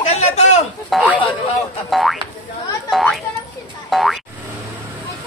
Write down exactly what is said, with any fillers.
Ilan na to?